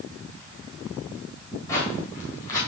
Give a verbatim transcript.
(no speech)